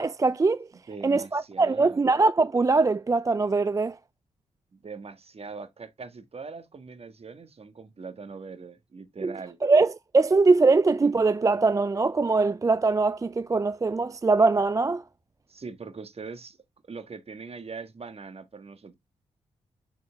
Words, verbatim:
Es que aquí en España no es Demasiado, nada popular el plátano verde. demasiado. Acá casi todas las combinaciones son con plátano verde, literal. Pero es, es un diferente tipo de plátano, ¿no? Como el plátano aquí que conocemos, la banana. Sí, porque ustedes lo que tienen allá es banana, pero nosotros